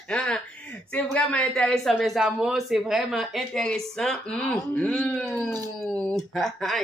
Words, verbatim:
C'est vraiment intéressant, mes amours. C'est vraiment intéressant. Mmh. Mmh.